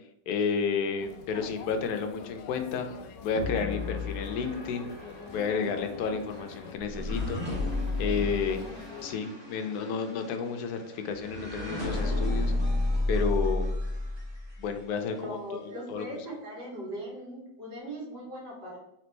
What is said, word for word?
Eh, pero sí, voy a tenerlo mucho en cuenta. Voy a crear mi perfil en LinkedIn. Voy a agregarle toda la información que necesito. Eh, sí, eh, no, no, no tengo muchas certificaciones, no tengo muchos estudios, pero bueno, voy a hacer como todo, Pero todo lo si lo quieres posible. sacar en Udemy, Udemy es muy bueno para